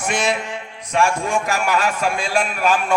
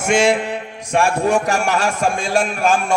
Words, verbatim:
से साधुओं का महासम्मेलन राम